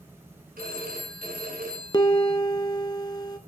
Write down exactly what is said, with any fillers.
(no speech)